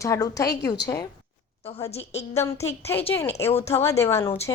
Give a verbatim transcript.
જાડું થઈ ગયું છે, તો હજી એકદમ થીક થઈ જાય ને એવું થવા દેવાનું છે.